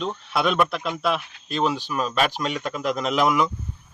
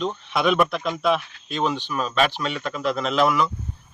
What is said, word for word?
ಅದ್ರಲ್ಲಿ ಬರ್ತಕ್ಕಂಥ ಈ ಒಂದು ಬ್ಯಾಡ್ ಸ್ಮೆಲ್ ಇರ್ತಕ್ಕಂಥ ಅದನ್ನೆಲ್ಲವನ್ನು